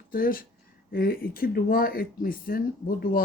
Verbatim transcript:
İki dua etmişsin. Bu dua